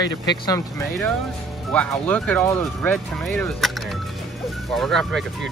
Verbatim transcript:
Ready to pick some tomatoes? Wow, look at all those red tomatoes in there. Well, we're gonna have to make a few